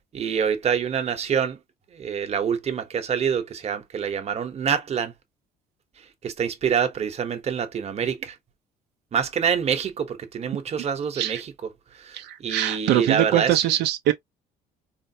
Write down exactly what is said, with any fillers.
Y ahorita hay una nación, eh, la última que ha salido, que, se llama, que la llamaron Natlan, que está inspirada precisamente en Latinoamérica. Más que nada en México, porque tiene muchos rasgos de México. Y pero a fin de cuentas es... es, es